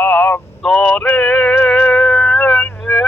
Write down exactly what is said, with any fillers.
দরে